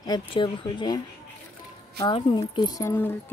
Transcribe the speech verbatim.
absorb हो जाए और न्यूट्रिशन मिलती